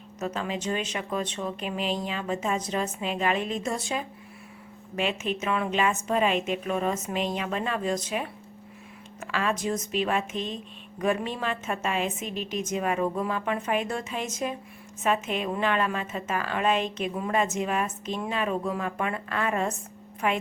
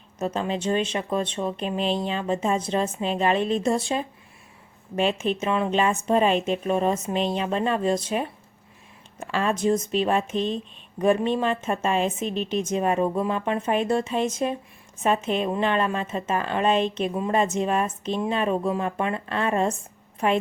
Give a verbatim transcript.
તો તમે જોઈ શકો છો કે મેં અહીંયા બધા જ રસને ગાળી લીધો છે. બેથી ત્રણ ગ્લાસ ભરાય તેટલો રસ મેં અહીંયા બનાવ્યો છે. આ જ્યુસ પીવાથી ગરમીમાં થતા એસિડિટી જેવા રોગોમાં પણ ફાયદો થાય છે. સાથે ઉનાળામાં થતા અળાઈ કે ગુમડા જેવા સ્કિનના રોગોમાં પણ આ રસ